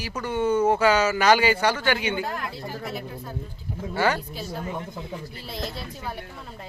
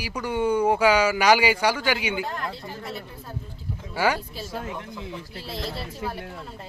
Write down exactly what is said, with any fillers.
ఇప్పుడు ఒక నాలుగైదు సార్లు జరిగింది.